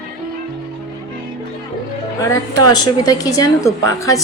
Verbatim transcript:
আর একটা অসুবিধা কি জানো তো, পাখা